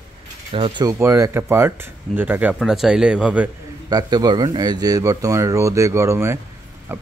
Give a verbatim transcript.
এটা হচ্ছে উপরের একটা পার্ট, যেটাকে আপনারা চাইলে এভাবে রাখতে পারবেন। এই যে বর্তমানে রোদে গরমে